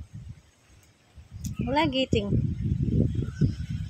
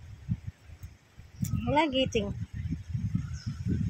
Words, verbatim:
Wala giting.